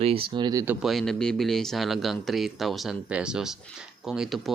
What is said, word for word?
Ngunit ito po ay nabibili sa halagang three thousand pesos. Kung ito po